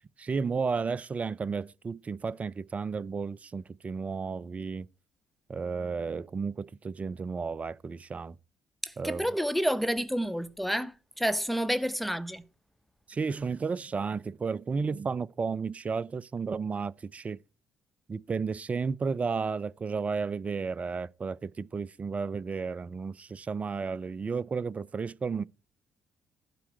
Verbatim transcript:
Sì, mo adesso le hanno cambiati tutti, infatti anche i Thunderbolt sono tutti nuovi, eh, comunque tutta gente nuova, ecco, diciamo. Che Eh, però devo dire ho gradito molto, eh. Cioè, sono bei personaggi. sì, sono interessanti, poi alcuni li fanno comici, altri sono drammatici, dipende sempre da, da cosa vai a vedere, ecco, da che tipo di film vai a vedere, non si sa mai, io quello che preferisco al